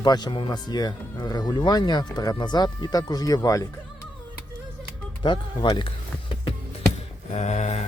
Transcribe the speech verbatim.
Бачимо, у нас є регулювання вперед-назад і також є валік. Так, валік. Е